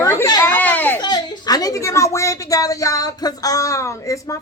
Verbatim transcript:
Where he at? I need to get my wig together, y'all, because um, it's my